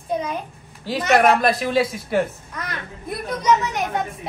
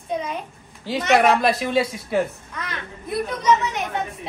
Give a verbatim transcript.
आहे इंस्टाग्रामला शिवले सिस्टर्स, हा युट्यूबला पण आहे.